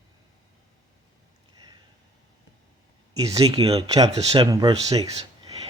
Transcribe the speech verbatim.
Ezekiel chapter seven verse six.